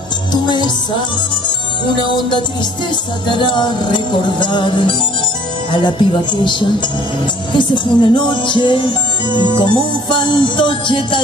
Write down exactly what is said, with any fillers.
Tu mesa, una honda tristeza te hará recordar a la piba aquella que se fue una noche y como un fantoche tal